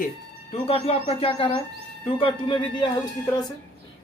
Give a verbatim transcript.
to का to आपका क्या कर रहा है, टू का टू में भी दिया है उसी तरह से